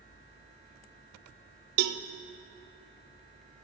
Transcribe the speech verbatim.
(no speech)